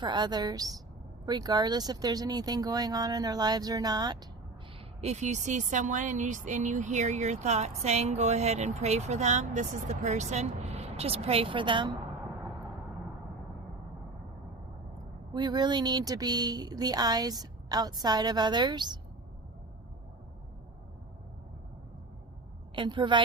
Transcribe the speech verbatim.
for others, regardless if there's anything going on in their lives or not. If you see someone and you and you hear your thought saying, go ahead and pray for them, this is the person, just pray for them. We really need to be the eyes outside of others and provide